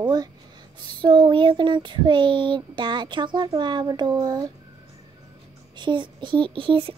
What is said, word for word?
So we are gonna trade that chocolate Labrador. She's he he's